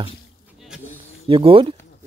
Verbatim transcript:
You good?